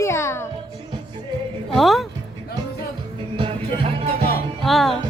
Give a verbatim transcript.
어? 어.